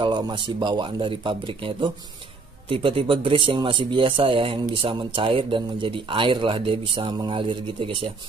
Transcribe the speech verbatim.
kalau masih bawaan dari pabriknya itu tipe-tipe grease yang masih biasa ya, yang bisa mencair dan menjadi air lah, dia bisa mengalir gitu guys ya.